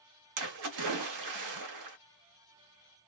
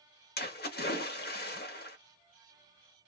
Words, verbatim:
(no speech)